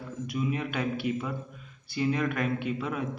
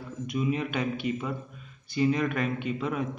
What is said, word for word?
junior timekeeper, senior timekeeper,